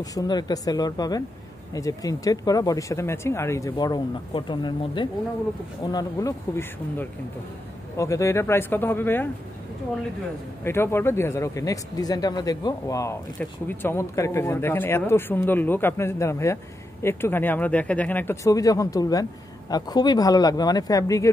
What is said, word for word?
খুব সুন্দর একটা সালোয়ার পাবেন, এই যে প্রিন্টেড করা বডির সাথে ম্যাচিং, আর এই যে বড় ওড়না কটনের মধ্যে, ওড়নাগুলো ওড়নাগুলো খুবই সুন্দর কিন্তু। ওকে, তো এটার প্রাইস কত হবে ভাইয়া? এটাও পড়বে দুই হাজার। ওকে, নেক্সট ডিজাইনটা আমরা দেখবো। ওয়াও, এটা খুবই চমৎকার একটা ডিজাইন, দেখেন এত সুন্দর লুক। আপনি দাঁড়ান ভাইয়া একটুখানি আমরা দেখে, দেখেন একটা ছবি যখন তুলবেন খুবই ভালো লাগবে, মানে ফ্যাব্রিকের